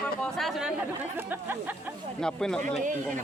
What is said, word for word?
Ngapin nak